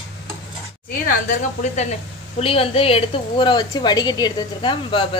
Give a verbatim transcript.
நான் அந்தங்க புளி தண்ணி புளி வந்து எடுத்து ஊற வச்சு வடிகட்டி எடுத்து வச்சிருக்கேன்.